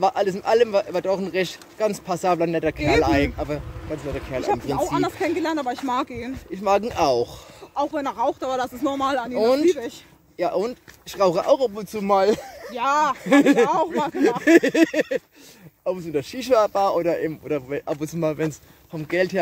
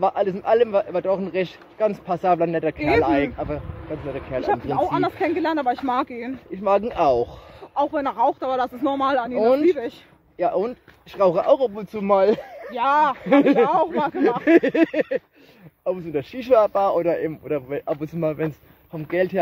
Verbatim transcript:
war alles in allem war, war doch ein recht ganz passabler, netter Kerl eigentlich. Aber ganz netter Kerl. Ich habe ihn auch anders kennengelernt, aber ich mag ihn. Ich mag ihn auch. Auch wenn er raucht, aber das ist normal an ihm. Und, das liebe ich. Ja, und ich rauche auch ab und zu mal. Ja, hab ich auch mal gemacht. Ab und zu in der Shisha-Bar oder, oder ab und zu mal, wenn es vom Geld her